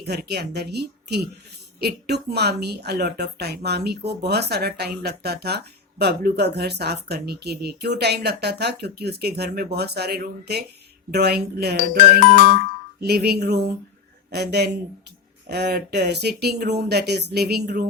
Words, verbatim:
घर के अंदर ही थी। इट टुक मामी अ लॉट ऑफ टाइम, मामी को बहुत सारा टाइम लगता था बबलू का घर साफ करने के लिए। क्यों टाइम लगता था? क्योंकि उसके घर में बहुत सारे रूम थे, drawing drawing room, living room, than sitting room that is living room,